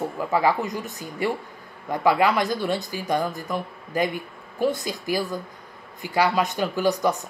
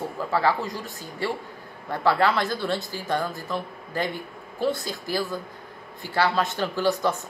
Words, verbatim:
vai pagar com juros sim, entendeu? Vai pagar, mas é durante trinta anos, então deve com certeza ficar mais tranquila a situação.